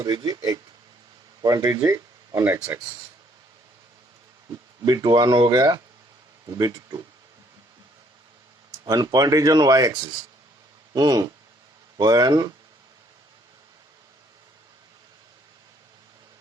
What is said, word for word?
three g एक point three G on x axis. Bit one हो गया, bit to one point three G on Y axis. Hmm when